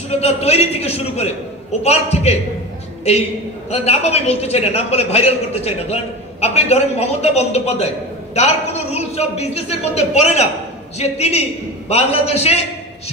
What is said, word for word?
তৈরি থেকে শুরু করে ওপার থেকে এই নাম আমি বলতে চাই না, নাম বলে ভাইরাল করতে চাই না। ধরেন আপনি ধরেন মমতা বন্দ্যোপাধ্যায়, তার কোনো রুলস অফ বিজনেসের মধ্যে পড়ে না যে তিনি বাংলাদেশে